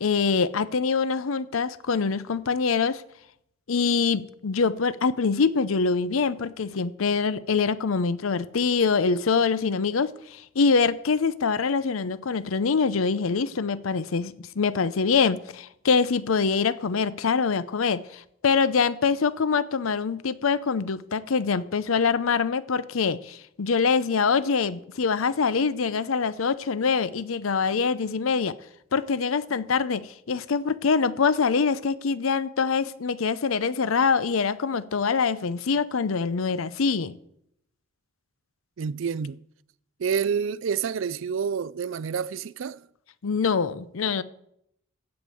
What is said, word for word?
eh, ha tenido unas juntas con unos compañeros y yo por, al principio yo lo vi bien porque siempre era- él era como muy introvertido, él solo, sin amigos, y ver que se estaba relacionando con otros niños, yo dije, listo, me parece, me parece bien, que si podía ir a comer, claro, voy a comer, pero ya empezó como a tomar un tipo de conducta que ya empezó a alarmarme porque yo le decía, oye, si vas a salir, llegas a las ocho, nueve, y llegaba a diez, diez y media. ¿Por qué llegas tan tarde? Y es que, ¿por qué? No puedo salir, es que aquí ya entonces me quieres tener encerrado y era como toda la defensiva cuando él no era así. Entiendo. ¿Él es agresivo de manera física? No, no, no.